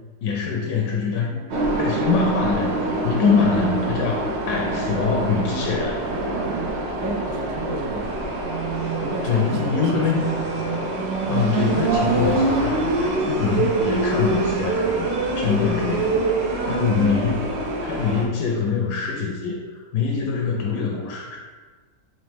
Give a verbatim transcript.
也是电视剧，但这个是漫画的，动漫的，它叫《艾弗与机器人》。对，有可能，嗯，这个挺有意思的，嗯，也看过一些评论之类的。然后每每一季可能有十几集，每一集都是个独立的故事。